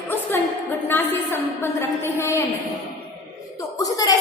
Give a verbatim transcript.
उस घटना से संबंध रखते हैं या नहीं। तो उसी तरह